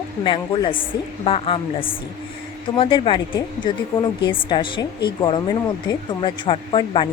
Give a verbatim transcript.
Mango lassi বা আম লাস্সি। তোমাদের বাড়িতে যদি কোনো গেস্ট আসে এই গরমের মধ্যে তোমরা ঝটপট বানিয়ে